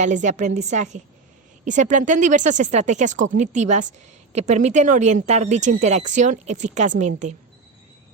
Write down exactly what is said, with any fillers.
de aprendizaje y se plantean diversas estrategias cognitivas que permiten orientar dicha interacción eficazmente.